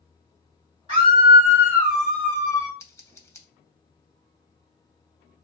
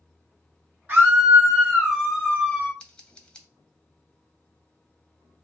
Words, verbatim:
(no speech)